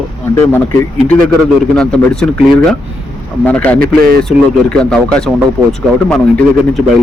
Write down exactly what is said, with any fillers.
అంటే మనకి ఇంటి దగ్గర దొరికినంత మెడిసిన్ క్లియర్గా మనకు అన్ని ప్లేసుల్లో దొరికేంత అవకాశం ఉండకపోవచ్చు. కాబట్టి మనం ఇంటి దగ్గర నుంచి బయలు